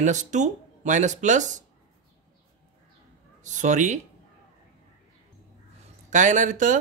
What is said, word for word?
minus two minus plus sorry काय येणार इथं